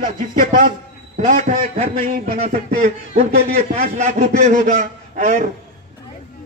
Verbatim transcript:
जिसके पास प्लॉट है, घर नहीं बना सकते, उनके लिए पांच लाख रुपए होगा। और